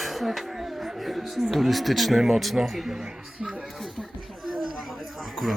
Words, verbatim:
turystyczny mocno.